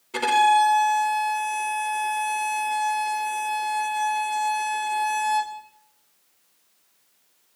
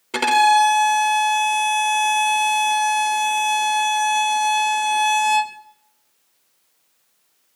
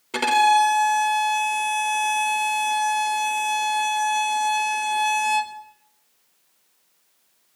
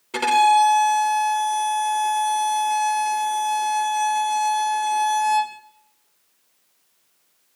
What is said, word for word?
(no speech)